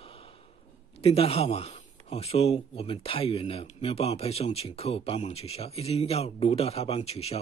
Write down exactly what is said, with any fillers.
订单号码，哦，说我们太远了，没有办法配送，请客户帮忙取消，已经要轮到他帮取消。